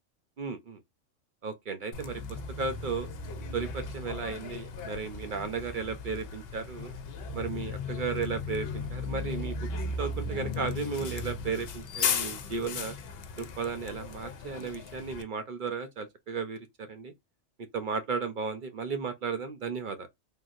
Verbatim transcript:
హ్మ్. హ్మ్. ఓకే అండి. అయితే మరి పుస్తకాలతో తొలి పరిచయం ఎలా అయింది? మరి మీ నాన్నగారు ఎలా ప్రేరేపించారు? మరి మీ అక్కగారు ఎలా ప్రేరేపించారు? మరి మీ బుక్స్ చదువుకుంటే గనుక అవే మిమ్మల్ని ఎలా ప్రేరేపించాయి? మీ జీవన దృక్పథాన్ని ఎలా మార్చాయి అనే విషయాన్ని మీ మాటల ద్వారా చాలా చక్కగా వివరిచ్చారండి. మీతో మాట్లాడడం బాగుంది. మళ్ళీ మాట్లాడదాం. ధన్యవాదాలు.